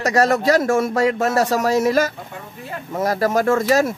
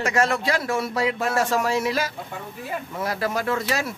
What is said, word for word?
Tagalog dyan, doon banda sa Maynila. Mga damador dyan.